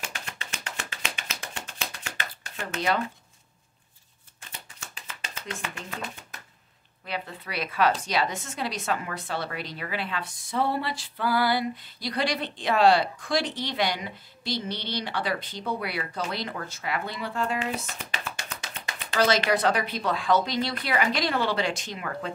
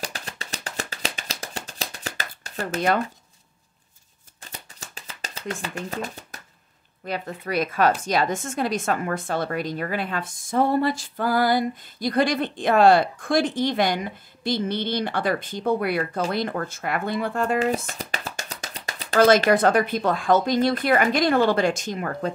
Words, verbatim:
For Leo, please and thank you. We have the Three of Cups. Yeah, this is going to be something worth celebrating. You're going to have so much fun. You could have, uh, could even be meeting other people where you're going or traveling with others. Or like there's other people helping you here. I'm getting a little bit of teamwork with